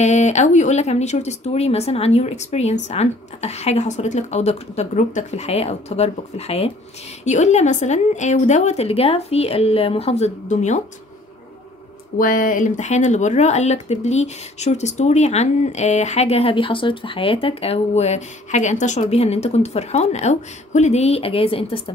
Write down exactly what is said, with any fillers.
او يقولك اعملي شورت ستوري مثلا عن يور اكسبيرينس، عن حاجه حصلت لك او تجربتك في الحياه او تجاربك في الحياه. يقول لها مثلا ودوت اللي جه في محافظه دمياط والامتحان اللي بره قال لك اكتب لي شورت ستوري عن حاجه هابي حصلت في حياتك او حاجه انت تشعر بيها ان انت كنت فرحان او هوليداي اجازه انت